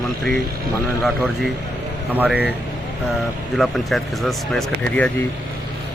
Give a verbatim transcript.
मंत्री मानवेंद्र राठौर जी, हमारे जिला पंचायत के सदस्य महेश कठेरिया जी,